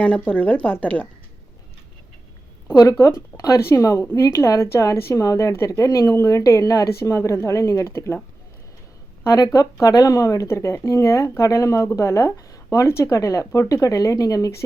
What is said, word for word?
தேவையான பொருட்கள் பார்த்துடலாம். ஒரு கப் அரிசி மாவு, வீட்டில் அரைச்ச அரிசி மாவு தான் எடுத்துருக்கேன். நீங்கள் உங்கள்கிட்ட என்ன அரிசி மாவு இருந்தாலும் நீங்கள் எடுத்துக்கலாம். அரை கப் கடலை மாவு எடுத்துருக்கேன். நீங்கள் கடலை மாவுக்கு பதிலாக உடச்ச கடலை பொட்டுக்கடலை நீங்கள் மிக்சி